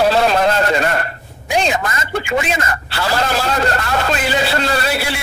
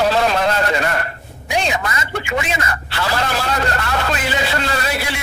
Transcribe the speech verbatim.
हमारा महाराज है ना। नहीं महाराज को छोड़िए ना, हमारा महाराज आपको इलेक्शन लड़ने के लिए